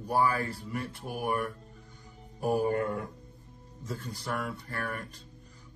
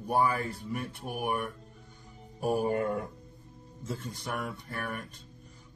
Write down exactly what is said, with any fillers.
wise mentor or the concerned parent